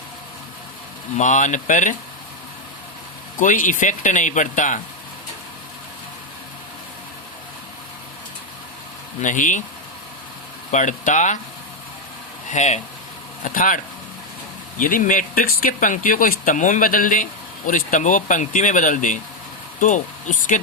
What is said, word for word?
मान पर कोई इफेक्ट नहीं पड़ता, नहीं पड़ता है। अर्थात यदि मैट्रिक्स के पंक्तियों को स्तंभों में बदल दें और स्तंभों को पंक्ति में बदल दें तो उसके